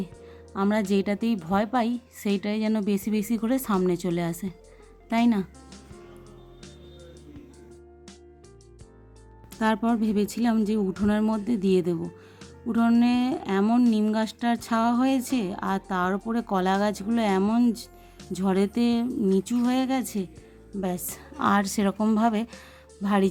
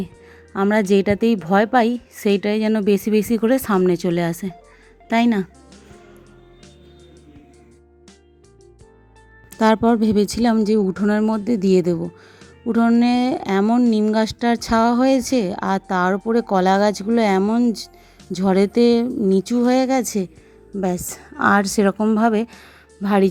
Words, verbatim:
আমরা যেটাতেই ভয় পাই সেইটাই যেন বেশি বেশি করে সামনে চলে আসে, তাই না? তারপর ভেবেছিলাম যে উঠোনের মধ্যে দিয়ে দেব। উঠোনে এমন নিম গাছটার ছাওয়া হয়েছে, আর তার উপরে কলা গাছগুলো এমন ঝড়েতে নিচু হয়ে গেছে, ব্যাস আর সেরকমভাবে ভারী